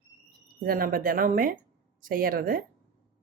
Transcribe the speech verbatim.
இதை நம்ம தினமுமே செய்யறது